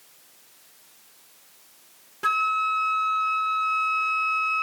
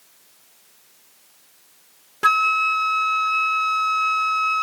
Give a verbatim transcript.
(no speech)